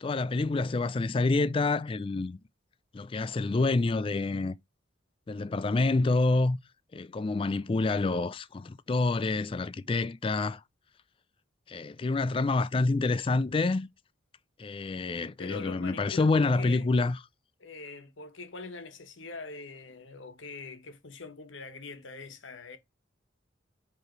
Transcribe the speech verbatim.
Toda la película se basa en esa grieta, en lo que hace el dueño de, del departamento, eh, cómo manipula a los constructores, al arquitecta. Eh, tiene una trama bastante interesante. Eh, te Pero digo que lo me, me pareció manipula buena la porque, película. eh, ¿por qué? ¿Cuál es la necesidad de, o qué, qué función cumple la grieta esa?